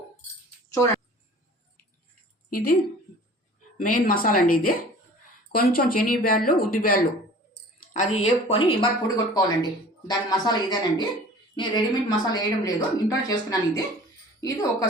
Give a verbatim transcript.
చూడండి, ఇది మెయిన్ మసాలా అండి. ఇది కొంచెం శనగబ్యాళ్ళు ఉద్దిబ్యాళ్ళు అది వేపుకొని మరి పొడి కొట్టుకోవాలండి. దాని మసాలా ఇదేనండి. నేను రెడీమేడ్ మసాలా వేయడం లేదు, ఇంట్లో చేసుకున్నాను. ఇది ఇది ఒక